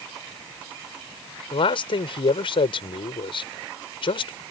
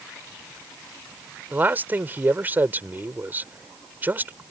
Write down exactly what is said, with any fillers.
The last thing he ever said to me was, "Just